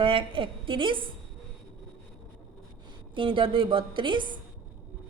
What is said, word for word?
এক একত্রিশ, তিন দশ দুই বত্রিশ,